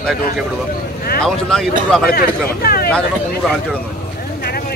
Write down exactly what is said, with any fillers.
Right okay விடுவோம். அவங்க சொன்னாங்க இருநூறுவா கழிச்சு எடுக்கிறவன், நான் சொன்னால் முந்நூறுவா கழிச்சு எடுக்கணும்.